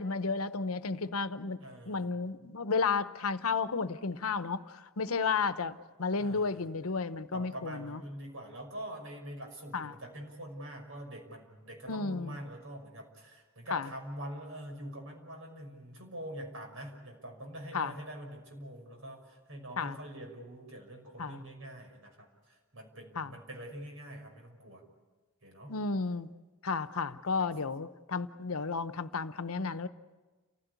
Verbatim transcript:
มาเยอะแล้วตรงเนี้ยจังคิดว่ามันมันเวลาทานข้าวก็ควรจะกินข้าวเนาะไม่ใช่ว่าจะมาเล่นด้วยกินไปด้วย มันก็ไม่ควรเนาะดีกว่าแล้วก็ในในหลักสูตรมันจะเข้มข้นมากก็เด็กมันเด็กก็ต้องมุ่งมั่นแล้วก็เหมือนกับเหมือนกับทำวันเอออยู่กับมันวันละหนึ่งชั่วโมงอย่างต่ำนะอย่างต่ำต้องได้ให้ได้ให้ได้วันหนึ่งชั่วโมงแล้วก็ให้น้องค่อยๆเรียนรู้เกี่ยวกับเรื่องโคดดิ้งง่ายๆนะครับมันเป็นมันเป็นอะไรที่ง่ายๆครับไม่ต้องกลัวโอเคเนาะอืมค่ะค่ะก็เดี๋ยวทำเดี๋ยวลองทำตามคำแนะนำแล้ว